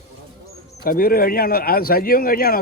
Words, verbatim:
കബീർ കഴിഞ്ഞാണോ? ആ സജീവം കഴിഞ്ഞാണോ?